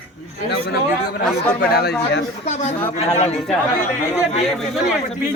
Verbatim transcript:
video बना YouTube पर डाला